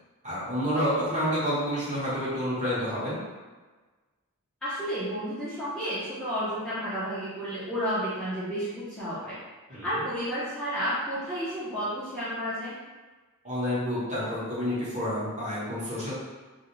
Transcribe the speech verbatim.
আর অন্যরাও তখন আমাদের গল্পগুলো শুনে হয়তো একটু অনুপ্রাণিত হবেন। আসলে বন্ধুদের সঙ্গে ছোট অর্জনটা ভাগাভাগি করলে ওরাও দেখলাম যে বেশ উৎসাহ পায়। আর হুম। পরিবার ছাড়া কোথায় এসব গল্প শেয়ার করা যায়? অনলাইন গ্রুপ, তারপর কমিউনিটি ফোরাম বা এরকম সোশ্যাল